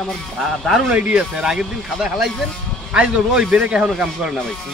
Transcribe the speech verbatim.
আমার দারুণ আইডিয়া আছে, আগের দিন খাদা হালাইছেন, আজ ওই ব্রেক এখনো কাম করে না ভাই।